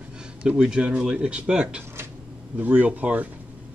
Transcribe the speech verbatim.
that we generally expect the real part